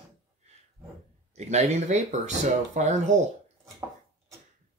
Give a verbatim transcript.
igniting the vapor. So fire and hole.